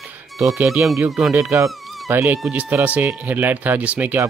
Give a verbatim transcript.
तो के T M Duke two hundred का पहले कुछ इस तरह से हेडलाइट था, जिसमें कि आप